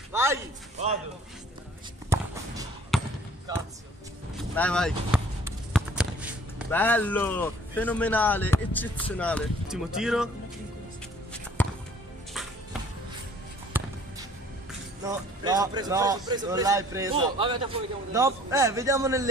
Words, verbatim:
Vai! Vado! Cazzo! Dai, vai! Bello! Fenomenale! Eccezionale! Ultimo tiro! No, no, preso, no, preso, preso, non l'hai presa! Oh, vabbè, dopo vediamo. Dopo, eh, vediamo nelle